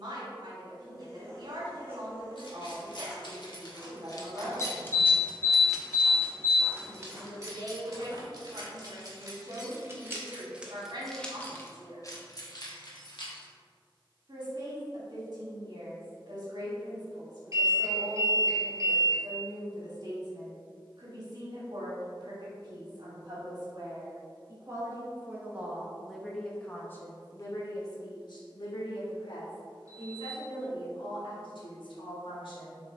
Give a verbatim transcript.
Equality before the law, liberty of conscience, liberty of speech, liberty of the press, the accessibility of all aptitudes to all functions.